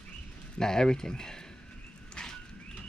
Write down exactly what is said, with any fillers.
Nah, everything.